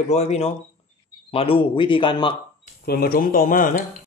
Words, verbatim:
เรียบร้อยพี่น้องมาดูวิธีการหมักส่วนผสมต่อมานะ